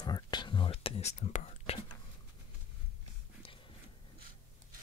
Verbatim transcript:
part, northeastern part.